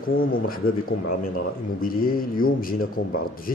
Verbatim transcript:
مرحبا بكم مع منار ايموبيليي. اليوم جيناكم بعرض